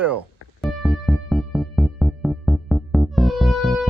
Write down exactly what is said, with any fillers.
Bill.